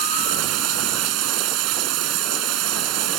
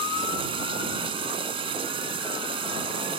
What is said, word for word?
(no speech)